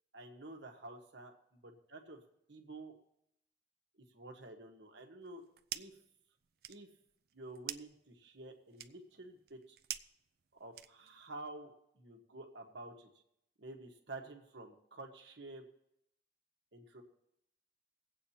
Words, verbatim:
I know the Hausa, but that of Igbo is what I don't know. I don't know if if you're willing to share a little bit of how you go about it. Maybe starting from courtship, intro.